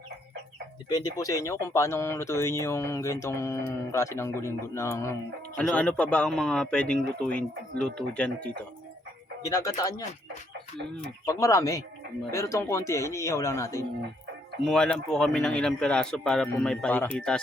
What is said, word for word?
Depende po sa inyo kung paano lutuin niyo yung ganitong klase ng guling ng suso. Ano-ano pa ba ang mga pwedeng lutuin luto diyan, Tito? Ginagataan yan. Hmm. Pag marami. marami. Pero tong konti, iniihaw lang natin. Hmm. Kumuha lang po kami hmm. ng ilang piraso para po may pakikita